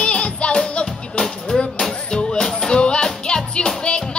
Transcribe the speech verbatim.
I love you, but you hurt me so, so I've got to beg my